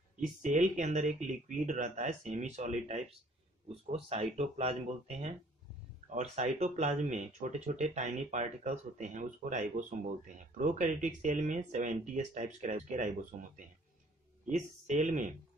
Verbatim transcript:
इस सेल के अंदर एक लिक्विड रहता है सेमी सॉलिड टाइप्स, उसको साइटोप्लाज्म बोलते हैं। और साइटोप्लाज्म में छोटे छोटे टाइनी पार्टिकल्स होते हैं, उसको राइबोसोम बोलते हैं। प्रोकैरियोटिक सेल में सेवेंटी एस टाइप्स के राइबोसोम होते हैं। इस सेल में